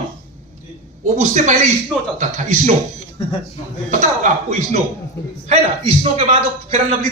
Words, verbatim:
वो उससे पहले स्नो चलता था, स्नो पता होगा आपको, स्नो है ना, स्नो के बाद फिर लवली